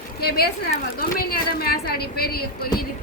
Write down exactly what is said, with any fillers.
કે બેસણામાં ગમે ત્યાં તમે આ સાડી પહેરી શકો એ રીતે